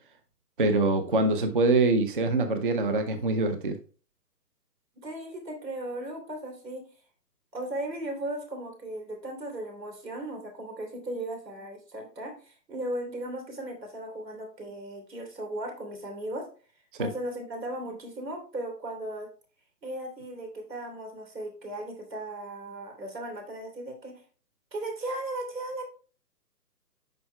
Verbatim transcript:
Pero cuando se puede y se gana la partida, la verdad que es muy divertido. Sí, sí te creo, luego pasa así. O sea, hay videojuegos como que de tanto de la emoción, o sea, como que sí te llegas a exaltar. Luego, digamos que eso me pasaba jugando que Gears of War con mis amigos. O sea, Sí. nos encantaba muchísimo, pero cuando era así de que estábamos, no sé, que alguien se estaba, lo estaban matando, era así de que, ¡que decepciona, decepciona!